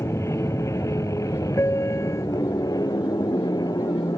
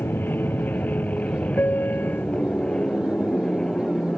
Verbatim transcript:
(no speech)